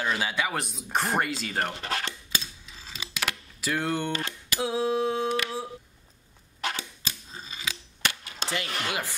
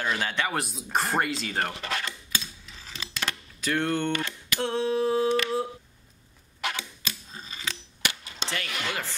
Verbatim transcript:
better than that. That was crazy, though. Two. Uh, dang, what a